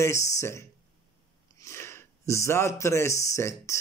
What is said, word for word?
deset, za trideset.